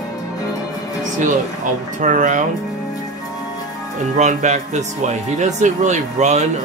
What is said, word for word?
See, look, I'll turn around and run back this way. He doesn't really run